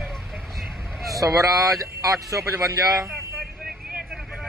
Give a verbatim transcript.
स्वराज अठ सौ पचवंजा